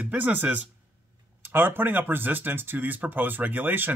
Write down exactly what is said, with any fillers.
businesses are putting up resistance to these proposed regulations.